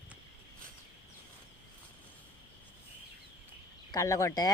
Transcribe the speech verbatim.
கடலக்கொட்டை